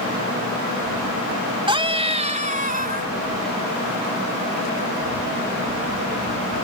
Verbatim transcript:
(no speech)